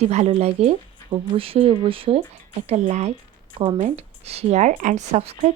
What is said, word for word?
ভিডিওটি ভালো লাগে অবশ্যই অবশ্যই একটা like, comment, share and subscribe